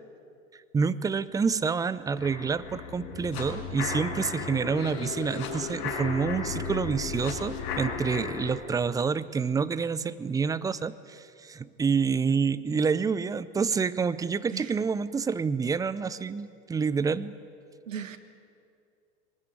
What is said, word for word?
Nunca lo alcanzaban a arreglar por completo y siempre se generaba una piscina. Entonces formó un círculo vicioso entre los trabajadores que no querían hacer ni una cosa y, y la lluvia. Entonces como que yo caché que en un momento se rindieron así, literal.